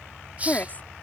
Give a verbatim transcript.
Paris.